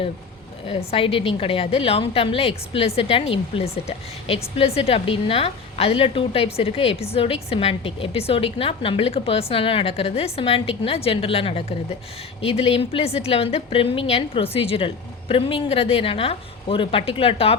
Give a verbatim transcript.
Side heading கிடையாது. Long டேர்மில் explicit and implicit. Explicit அப்படின்னா அதில் டூ டைப்ஸ் இருக்குது, எபிசோடிக், சிமான்டிக். எபிசோடிக்னா நம்மளுக்கு பர்சனலாக நடக்கிறது, சிமான்டிக்னா ஜென்ரலாக நடக்கிறது. இதில் இம்ப்ளிசிட்டில் வந்து ப்ரிம்மிங் அண்ட் ப்ரொசீஜரல். ப்ரிம்மிங்கிறது என்னென்னா ஒரு பர்டிகுலர் டாபிக்